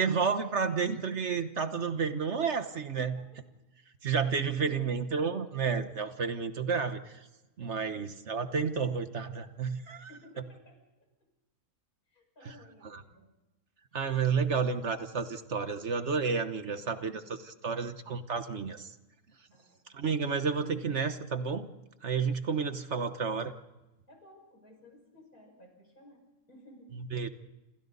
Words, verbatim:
devolve para dentro que tá tudo bem. Não é assim, né? Se já teve o ferimento, né? É um ferimento grave. Mas ela tentou, coitada. Foi mesmo. Ai, mas é legal lembrar dessas histórias. Eu adorei, amiga, saber dessas histórias e te contar as minhas. Amiga, mas eu vou ter que ir nessa, tá bom? Aí a gente combina de se falar outra hora. Tá bom, conversando sim, a senhora pode me chamar. Um beijo.